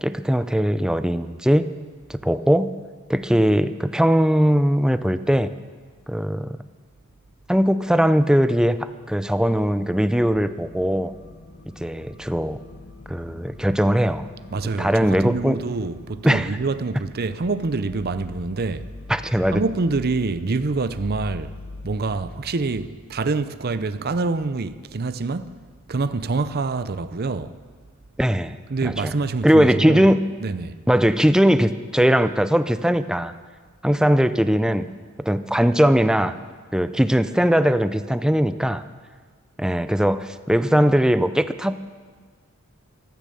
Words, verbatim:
깨끗한 호텔이 어디인지 이제 보고, 특히 그 평을 볼 때 그 한국 사람들이 그 적어놓은 그 리뷰를 보고 이제 주로 그 결정을 해요. 맞아요. 저 다른 같은 외국 분 경우도 보통 리뷰 같은 거 볼 때 한국 분들 리뷰 많이 보는데 맞아요, 맞아요. 한국 분들이 리뷰가 정말 뭔가 확실히 다른 국가에 비해서 까다로운 게 있긴 하지만 그만큼 정확하더라고요. 네, 근데 맞아요. 말씀하신 그리고 이제 것처럼 기준 네네. 맞아요. 기준이 비, 저희랑 그러니까 서로 비슷하니까 한국 사람들끼리는 어떤 관점이나 그 기준 스탠다드가 좀 비슷한 편이니까, 예, 그래서 외국 사람들이 뭐 깨끗하